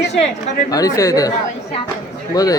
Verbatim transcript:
अडीचशे आहे तर बरं.